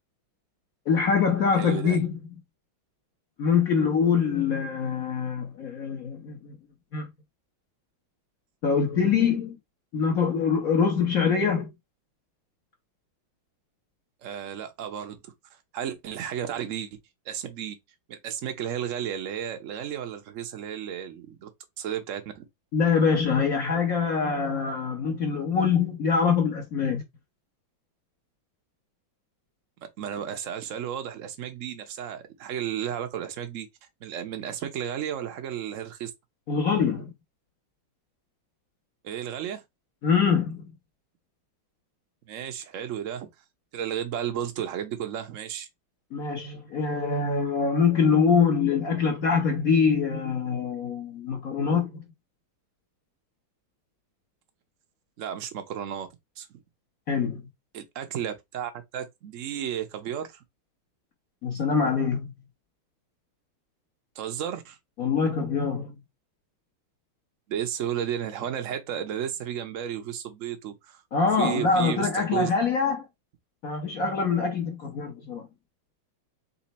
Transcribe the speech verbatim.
الحاجة بتاعتك دي ممكن نقول انت قلت لي رز بشعرية. آه لا برضه. هل الحاجه بتاعتك دي الاسماك دي من الاسماك اللي هي الغاليه اللي هي الغاليه ولا الرخيصه اللي هي ال- ال- الاقتصاديه بتاعتنا؟ لا يا باشا، هي حاجة ممكن نقول ليها علاقة بالأسماك. ما ما انا بقى سأل سؤال واضح. الاسماك دي نفسها الحاجه اللي لها علاقه بالاسماك دي من من الاسماك الغاليه ولا الحاجه اللي هي الرخيصه؟ الغالية. ايه الغاليه؟ امم ماشي حلو ده. كده لغيت بقى البولت والحاجات دي كلها. ماشي. ماشي. آه ممكن نقول الأكلة بتاعتك دي آه مكرونات. لا مش مكرونات. حلو. الاكله بتاعتك دي كافيار. والسلام عليك. تهزر. والله كافيار. ده ايه السهوله دي؟ انا هو انا الحته ده لسه في جمبري وفي الصبيط اه وفي لا، انا في قلت لك أكلة استاكوزا. غالية، فمفيش أغلى من أكلة الكافيار بصراحة.